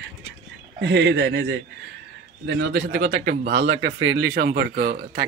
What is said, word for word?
এই দেন এই যে দেন ওদের সাথে কত একটা ভালো একটা ফ্রেন্ডলি সম্পর্ক।